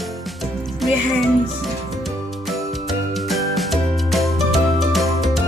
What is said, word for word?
约翰尼